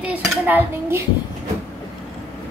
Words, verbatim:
इसमें डाल देंगे।